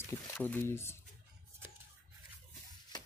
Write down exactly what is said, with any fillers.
skip through these.